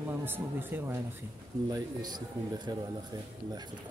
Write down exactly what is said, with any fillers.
الله يوصلكم بخير وعلى خير. الله يوصلكم بخير وعلى خير. الله يحفظكم.